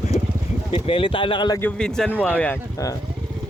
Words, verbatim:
Pelitana ka lang yung pinsan mo, yan. Ah.